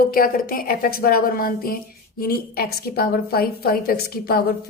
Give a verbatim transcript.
तो क्या करते हैं, एफ एक्स बराबर मानते हैं, यानी एक्स की पावर फाइव, फाइव एक्स की पावर